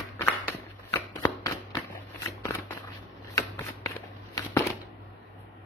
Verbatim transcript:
(no speech)